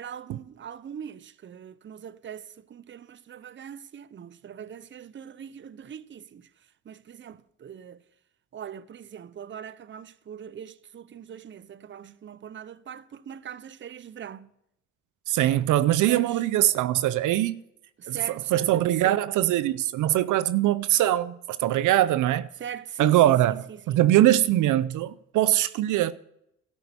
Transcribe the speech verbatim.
algum, algum mês que, que nos apetece cometer uma extravagância, não extravagâncias de, de riquíssimos, mas, por exemplo, olha, por exemplo, agora acabámos por, estes últimos dois meses, acabámos por não pôr nada de parte porque marcámos as férias de verão. Sim, pronto, mas aí é uma obrigação, ou seja, aí certo, foste certo, obrigada a fazer isso, não foi quase uma opção, foste obrigada, não é? Certo, sim, agora, sim, sim, sim, sim. Por exemplo, eu neste momento posso escolher.